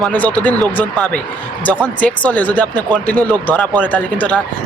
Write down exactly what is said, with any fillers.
মানে যতদিন লোকজন পাবে, যখন চেক চলে যদি আপনি কন্টিনিউ লোক ধরা পড়ে তাহলে কিন্তু এটা